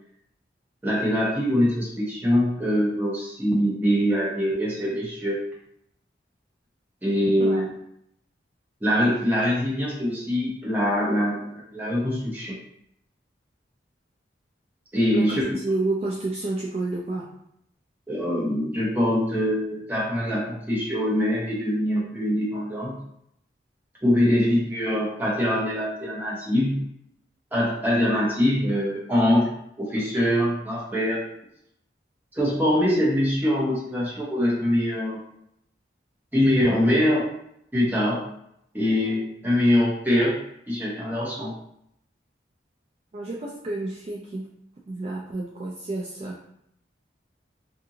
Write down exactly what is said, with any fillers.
La thérapie ou l'introspection peuvent aussi aider à guérir, c'est bien sûr. Et Ouais. la, ré- la résilience, c'est aussi la, la, la reconstruction. Et Donc, quand je, tu dis reconstruction, tu parles de quoi? euh, je parle de, d'apprendre à compter sur eux-mêmes et devenir plus indépendante, trouver des figures paternelles alternatives, al- alternatives, euh, oncles, professeurs, grands frères, transformer cette blessure en motivation pour être une meilleure, une meilleure mère plus tard et un meilleur père qui chacun leur son. Alors, je pense qu'une fille qui veut apprendre conscience,